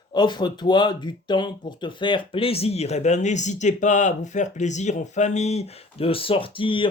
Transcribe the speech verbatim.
Offre-toi du temps pour te faire plaisir. Eh bien, n'hésitez pas à vous faire plaisir en famille, de sortir